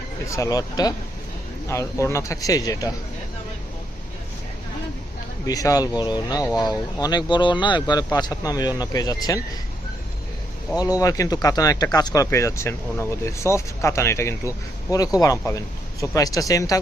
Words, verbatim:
এই সালোয়ারটা, আর ওড়না থাকছে এই যেটা বিশাল বড় ওড়না। ওয়াও, অনেক বড় ওড়না, একবারে পাঁচ হাত নামের ওড়না পেয়ে যাচ্ছেন। অল ওভার কিন্তু কাতানা একটা কাজ করা পেয়ে যাচ্ছেন ওড়নার মধ্যে, সফট কাতানা, এটা কিন্তু পরে খুব আরাম পাবেন। সো প্রাইসটা সেম থাকবে।